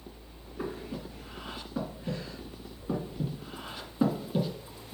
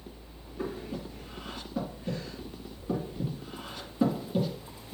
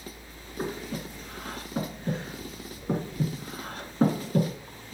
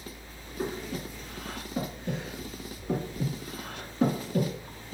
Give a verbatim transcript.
(no speech)